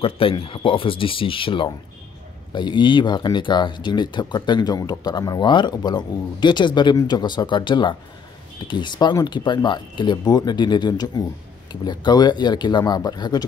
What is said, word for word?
Kerteng hapo office D C Shillong. Layu i bahkan nika jinglik thap kerteng jong Doktor Amanwar ubalong u D H S barim jong sarkar jela. Diki sepangun kipai mak kile bot na din din jong u. Ki boleh kawe ya kilama bat